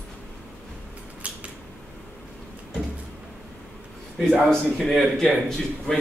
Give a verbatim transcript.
Here's Alison Kinnaird again. She's